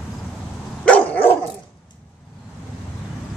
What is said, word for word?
(no speech)